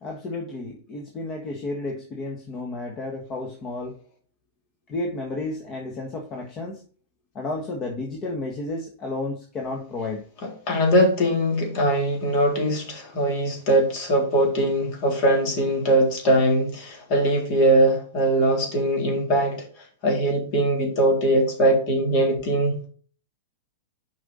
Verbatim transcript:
Absolutely. It's been like a shared experience, no matter how small. Create memories and a sense of connections, and also the digital messages alone cannot provide. Another thing I noticed uh, is that supporting a friends in touch time uh, leave a, a lasting impact, uh, helping without expecting anything